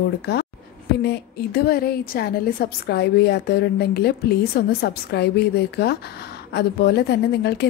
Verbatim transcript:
കൊടുക്കുക. പിന്നെ ഇതുവരെ ഈ ചാനൽ സബ്സ്ക്രൈബ് ചെയ്യാത്തവരുണ്ടെങ്കിൽ പ്ലീസ് ഒന്ന് സബ്സ്ക്രൈബ് ചെയ്തേക്കുക. അതുപോലെ തന്നെ നിങ്ങൾക്ക്